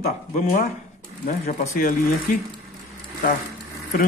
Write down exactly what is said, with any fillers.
Tá, vamos lá, né? Já passei a linha aqui, tá